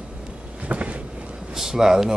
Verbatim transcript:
Sliding